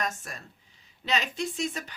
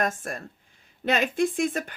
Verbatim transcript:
person. Now, if this is a